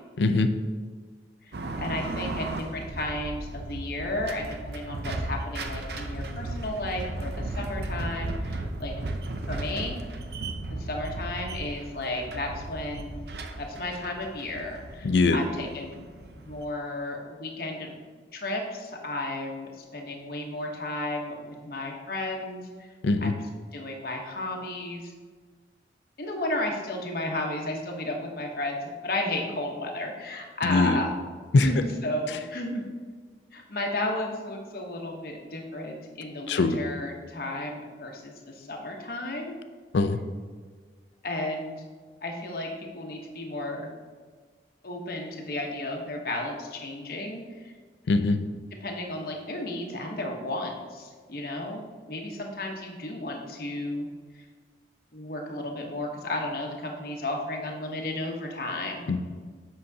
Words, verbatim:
And I think at different times of the year and depending on what's happening, like, in your personal life or the summertime, like, for me, the summertime is, like, that's when that's my time of year. Yeah. I'm taking more weekend trips. I'm spending way more time with my friends. I'm s- Mhm. doing my hobbies. In the winter, I still do my hobbies. I still meet up with my friends, but I hate cold weather. Yeah. Uh, so my balance looks a little bit different in the True. winter time versus the summertime. Uh-huh. And I feel like people need to be more open to the idea of their balance changing Mhm. depending on like their needs and their wants, you know? Maybe sometimes you do want to work a little bit more because I don't know, the company's offering unlimited overtime.